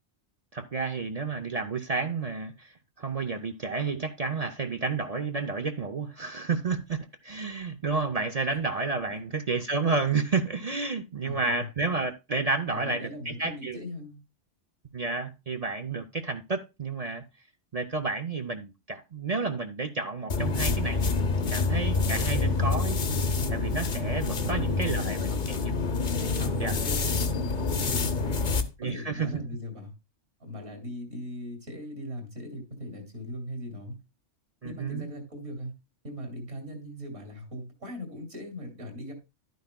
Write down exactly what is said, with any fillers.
Thật ra thì nếu mà đi làm buổi sáng mà không bao giờ bị trễ thì chắc chắn là sẽ bị đánh đổi đánh đổi giấc ngủ. Đúng hông? Bạn sẽ đánh đổi là bạn thức dậy sớm hơn. Nhưng Ờ, mà nếu mà để đánh đổi lại được đấy là một cái khác cách nghĩ thì dễ hơn. dạ, thì bạn được cái thành tích, nhưng mà về cơ bản thì mình cảm nếu là mình để chọn một trong hai cái này thì mình cảm thấy cả hai nên có ấy, tại vì nó sẽ vẫn có những cái lợi và những cái nhược. Dạ. Có thể khả năng bây giờ bảo bảo là đi đi trễ, đi làm trễ thì có thể là trừ lương hay gì đó. Nhưng Ừm mà thực ra hứm. là công việc à, nhưng mà đến cá nhân đi, giờ bảo là hông, quá nó cũng trễ mà bảo đi gặp